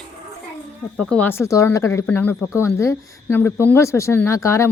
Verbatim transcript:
ஒரு பக்கம் வாசல் தோரணம்லாம் கட்டி பண்ணாங்க. ஒரு பக்கம் வந்து நம்மளுடைய பொங்கல் ஸ்பெஷல்னா காரம்